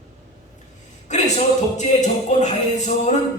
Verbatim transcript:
그래서 독재 정권 하에서는